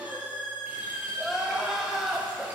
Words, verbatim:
(no speech)